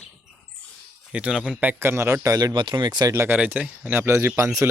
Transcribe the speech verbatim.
इथून आपण पॅक करणार आहोत. टॉयलेट बाथरूम एक साईडला करायचं आहे आणि आपल्याला जी पानसुल